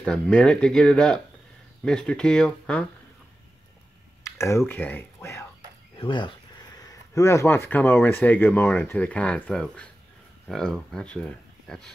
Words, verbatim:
A minute to get it up, Mister Teal, huh? Okay, well, who else? Who else wants to come over and say good morning to the kind folks? Uh-oh, that's a, that's